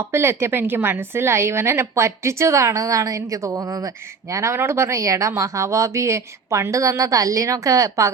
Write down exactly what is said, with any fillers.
ഷോപ്പിലെത്തിയപ്പോൾ എനിക്ക് മനസ്സിലായി ഇവനെന്നെ പറ്റിച്ചതാണെന്നാണ് എനിക്ക് തോന്നുന്നത്. ഞാൻ അവനോട് പറഞ്ഞു, എടാ മഹാഭാബിയെ, പണ്ട് തന്ന തല്ലിനൊക്കെ പക